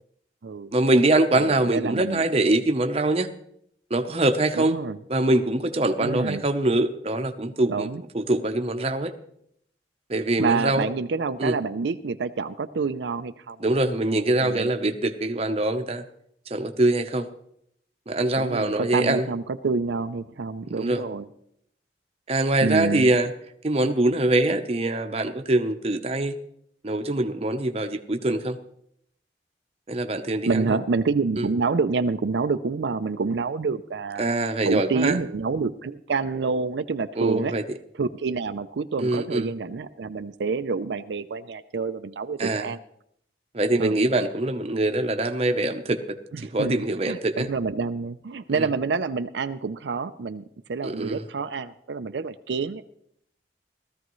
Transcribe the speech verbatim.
Mà mình đi ăn quán nào mình cũng rất hay để ý cái món rau nhá, nó có hợp hay Đúng không? rồi, Và mình cũng có chọn quán đó hay ừm, không nữa, đó là cũng tù đúng. cũng phụ thuộc vào cái món rau ấy. Tại vì món Mà bạn rau nhìn cái rau cái ừm, là bạn biết người ta chọn có tươi ngon hay không. đúng rồi, mình nhìn cái rau cái Ừm, là biết được cái quán đó người ta chọn có tươi hay không, mà ăn rau đúng vào rồi, nó có dễ tanh hay ăn. không, có tươi ngon hay không, Đúng đúng rồi. rồi. À, ngoài ra thì, Ừm, à, cái món bún ở Huế á, thì, à, bạn có thường tự tay nấu cho mình một món gì vào dịp cuối tuần không? Hay là bạn thường đi mình ăn hả? thôi? Mình cái gì mình cũng Ừm, nấu được nha, mình cũng nấu được bún bò, mình cũng nấu được, à, à, vậy hủ giỏi tiếu, quá! mình nấu được bánh canh luôn. Nói chung là thường Ồ, á, vậy thì thường khi nào mà cuối tuần có ừm, thời ừm, gian rảnh á, là mình sẽ rủ bạn bè qua nhà chơi và mình nấu cho tụi nó à, ăn. vậy thì mình Ừ. nghĩ bạn cũng là một người rất là đam mê về ẩm thực và chịu khó tìm hiểu về ẩm thực á. Đúng rồi, mình đam mê. Nên là Ừm, mình mới nói là mình ăn cũng khó, mình sẽ là ừm, một người rất ừm. khó ăn, tức là mình rất là kén á.